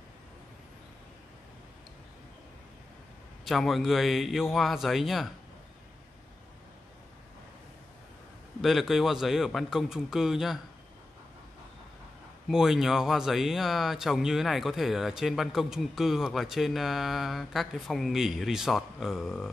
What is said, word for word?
Chào mọi người yêu hoa giấy nhá. Đây là cây hoa giấy ở ban công chung cư nhá. Mô hình hoa giấy trồng như thế này có thể là trên ban công chung cư hoặc là trên các cái phòng nghỉ resort ở